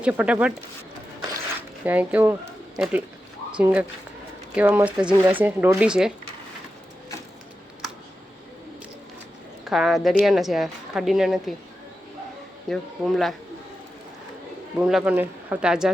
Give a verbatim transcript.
કે ફટાફટ ત્યાં કેવો એટલે ઝીંગા કેવા મસ્ત ઝીંગા છે, ડોડી છે, ખા દરિયાના છે, આ ખાડીના નથી. જો બુમલા બુમલા પણ તાજા